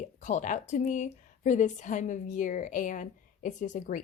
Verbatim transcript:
called out to me for this time of year, and it's just a great